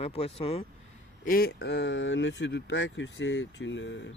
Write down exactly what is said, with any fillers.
un poisson et euh, ne se doute pas que c'est une